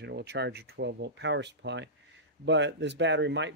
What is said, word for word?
It will charge a twelve volt power supply, but this battery might